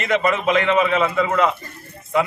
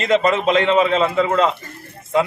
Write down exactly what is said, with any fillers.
మీద బడుగు బలైన వర్గాలందరూ కూడా